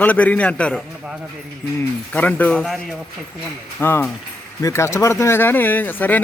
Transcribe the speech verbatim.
ధరలు పెరిగినాయి అంటారు. కరెంటు మీరు కష్టపడుతున్నాయి కానీ సరైన